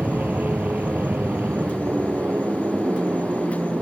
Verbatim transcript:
(no speech)